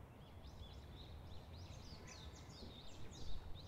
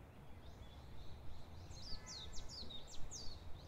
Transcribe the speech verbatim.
(no speech)